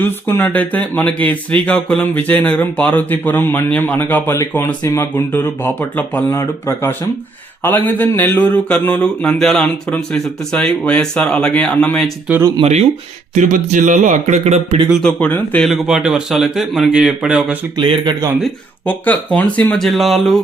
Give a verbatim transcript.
చూసుకున్నట్టయితే మనకి శ్రీకాకుళం, విజయనగరం, పార్వతీపురం, మన్యం, అనకాపల్లి, కోనసీమ, గుంటూరు, బాపట్ల, పల్నాడు, ప్రకాశం, అలాగే నెల్లూరు, కర్నూలు, నంద్యాల, అనంతపురం, శ్రీ సత్యసాయి, వైఎస్ఆర్, అలాగే అన్నమయ్య, చిత్తూరు మరియు తిరుపతి జిల్లాలో అక్కడక్కడ పిడుగులతో కూడిన తేలికపాటి వర్షాలు అయితే మనకి పడే అవకాశాలు క్లియర్ కట్ గా ఉంది. ఒక్క కోనసీమ జిల్లాలు